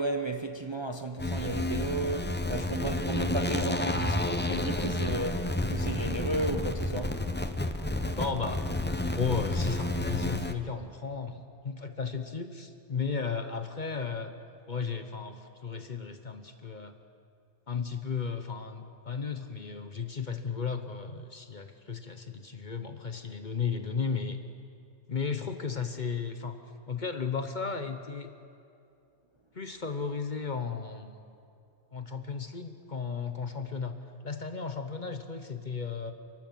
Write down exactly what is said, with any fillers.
Ouais, mais effectivement, à cent pour cent, il y a des vélos. Là, je comprends pour ne pas l'exemple c'est c'est généreux ou quoi que ce soit. Non, bah, en gros, euh, si ça si dans tous les cas, on prend, on va cracher dessus. Mais euh, après, euh, ouais, j'ai, enfin, faut toujours essayer de rester un petit peu, euh, un petit peu, enfin, euh, pas neutre, mais euh, objectif à ce niveau-là, quoi. Euh, S'il y a quelque chose qui est assez litigieux, bon, après, s'il est donné, il est donné, mais, mais je trouve que ça c'est, enfin, en tout cas, le Barça a été plus favorisé en, en Champions League qu'en qu'en championnat. Là, cette année, en championnat, j'ai trouvé que c'était euh,